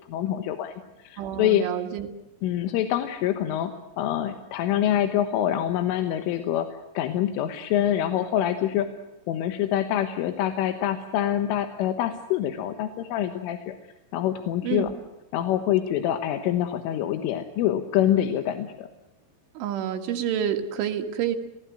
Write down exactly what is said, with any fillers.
普通同学关系。所哦，以了解。嗯，所以当时可能，呃，谈上恋爱之后，然后慢慢地这个感情比较深，然后后来其实我们是在大学大概大三大呃，大四的时候，大四上学期开始，然后同居了，嗯。然后会觉得，哎，真的好像有一点又有根的一个感觉。呃，就是可以可以